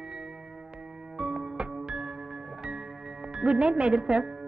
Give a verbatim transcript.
Good night, my dear sir.